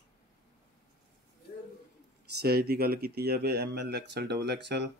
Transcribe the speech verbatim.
size की गल की जाए M L XL double axle